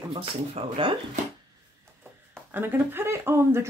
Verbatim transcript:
embossing folder, and I'm going to put it on the